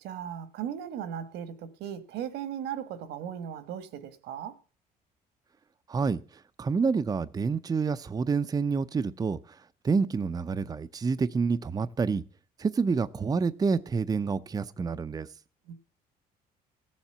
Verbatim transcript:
じゃあ、雷が鳴っているとき、停電になることが多いのはどうしてですか？はい。雷が電柱や送電線に落ちると、電気の流れが一時的に止まったり、設備が壊れて停電が起きやすくなるんです。